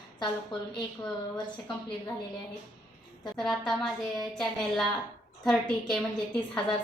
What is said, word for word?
चालू करून एक वर्ष कंप्लीट झालेले आहेत. तर आता माझे चॅनलला थर्टी के म्हणजे तीस हजार